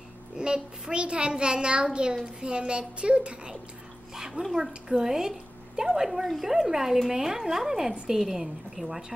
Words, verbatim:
it three times and I'll give him it two times. That one worked good. That one worked good, Riley, man. A lot of that stayed in. Okay, watch how